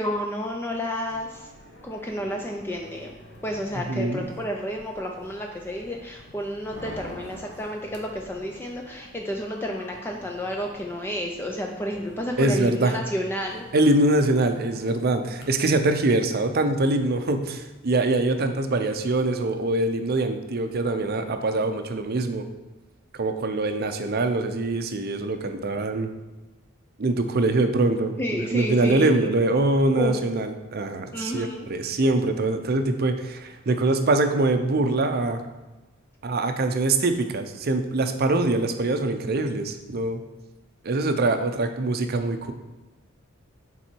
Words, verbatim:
no, no las, como que no las entiende. Pues, o sea, que de pronto Ujú. por el ritmo, por la forma en la que se dice, uno no determina exactamente qué es lo que están diciendo, entonces uno termina cantando algo que no es. O sea, por ejemplo, pasa con Es el himno verdad. nacional. El himno nacional, es verdad. Es que se ha tergiversado tanto el himno y ha, y ha habido tantas variaciones, o, o el himno de Antioquia también ha, ha pasado mucho lo mismo, como con lo del nacional, no sé si, si eso lo cantaban en tu colegio de pronto, Sí, del sí, final del himno, lo sí. de Oh Uf. Nacional. Ajá, Ujú. siempre, siempre, todo, todo ese tipo de, de cosas pasan como de burla a, a, a canciones típicas. Siem- las parodias, las parodias son increíbles, ¿no? Eso es otra, otra música muy cool.